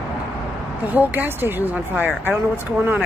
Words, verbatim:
The whole gas station's on fire. I don't know what's going on.